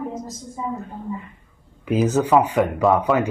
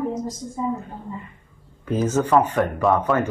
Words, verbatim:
别的是在你用的。别人是放粉吧，放一点。